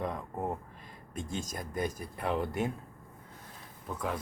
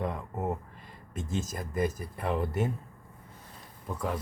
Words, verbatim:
О п'ятдесят десять А один показує.